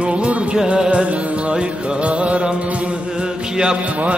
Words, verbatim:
Olur gel ay karanlık yapma.